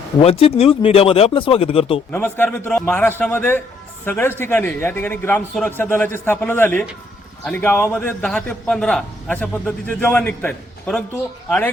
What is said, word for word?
वंचित news media मध्ये आपलं स्वागत करतो। नमस्कार मित्र, महाराष्ट्रामध्ये सगळ्याच ठिकाणी या ठिकाणी ग्राम सुरक्षा दलाची स्थापना झाली आणि गावामध्ये दहा ते पंधरा अशा पद्धतीचे जवान निघतात, परंतु अनेक